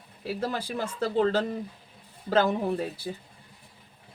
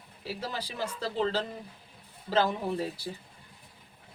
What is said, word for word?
एकदम अशी मस्त गोल्डन ब्राऊन होऊन द्यायची.